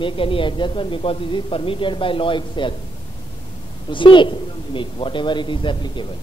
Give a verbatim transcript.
take any adjustment because it is permitted by law itself to the maximum limit, whatever it is applicable.